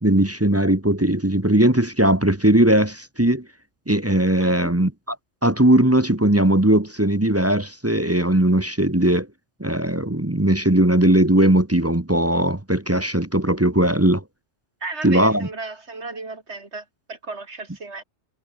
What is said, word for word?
degli scenari ipotetici. Praticamente si chiama preferiresti e ehm, a a turno ci poniamo due opzioni diverse e ognuno sceglie, eh, ne sceglie una delle due, motiva un po' perché ha scelto proprio quello. Eh, va Ti bene, va? sembra, sembra divertente per conoscersi meglio.